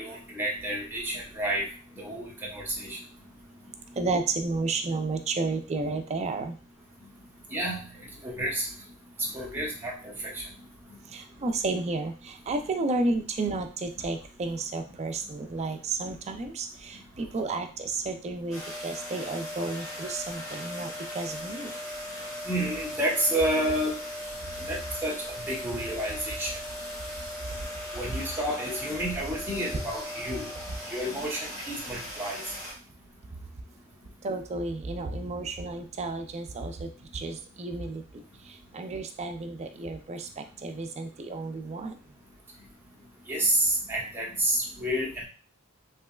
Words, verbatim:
Don't let the irritation drive the whole conversation. That's emotional maturity right there. Yeah, it's progress. It's progress, not perfection. Oh, same here. I've been learning to not to take things so personally. Like sometimes people act a certain way because they are going through something, not because of me. Hmm, that's uh, that's such a big realization. When you stop assuming everything is about you, your emotion peace multiplies. Totally, you know, emotional intelligence also teaches humility, understanding that your perspective isn't the only one. Yes, and that's where